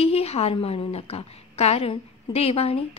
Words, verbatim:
ही हार मानू नका, कारण देवाने